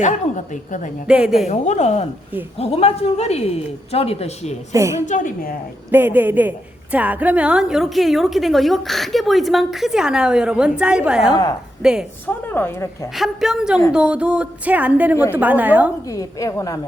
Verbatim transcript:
짧은 것도 있거든요. 네, 네. 요거는 예. 고구마 줄거리 졸이듯이 생선 졸이면. 네, 네, 네. 자, 그러면 요렇게 요렇게 된 거 이거 크게 보이지만 크지 않아요, 여러분. 네, 짧아요. 네. 손으로 이렇게 한 뼘 정도도 네. 채 안 되는 것도 네, 많아요. 여기 빼고 나면